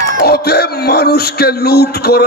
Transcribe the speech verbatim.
অতএব মানুষকে লুট করা